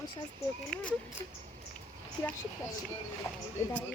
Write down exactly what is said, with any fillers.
শাস্তি